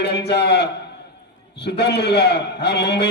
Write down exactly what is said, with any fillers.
सुद्धा मुलगा हा मुंबई